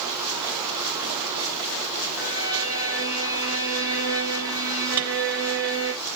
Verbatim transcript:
(no speech)